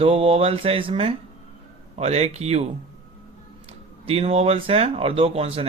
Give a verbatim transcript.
दो वोवल्स है इसमें और एक यू, तीन वोवल्स है और दो कॉन्सोनेंट